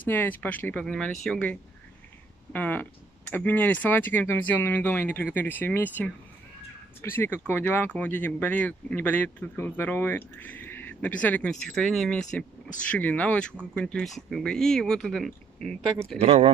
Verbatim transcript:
Стесняясь, пошли, позанимались йогой, обменялись салатиками, там, сделанными дома, или приготовили все вместе. Спросили, как у кого дела, у кого дети болеют, не болеют, здоровые. Написали какое-нибудь стихотворение вместе, сшили наволочку какую-нибудь, как бы, и вот это, так вот. Браво.